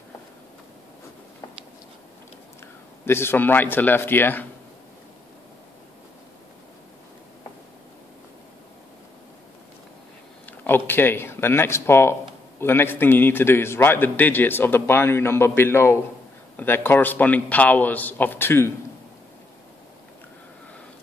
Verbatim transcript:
This is from right to left, yeah. Okay, the next part, the next thing you need to do is write the digits of the binary number below their corresponding powers of two.